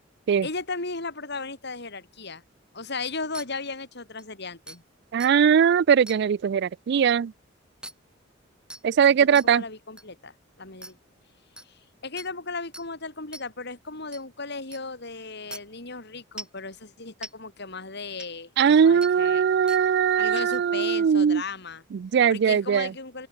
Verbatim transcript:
Sí. Ella también es la protagonista de Jerarquía. O sea, ellos dos ya habían hecho otra serie antes. Ah, pero yo no he visto Jerarquía. ¿Esa de qué Yo tampoco trata? la vi completa, la mayoría. Es que yo tampoco la vi como tal completa, pero es como de un colegio de niños ricos, pero esa sí está como que más de, como de que algo de Ah, suspenso, drama. ya, Porque ya, es como de ya. que un colegio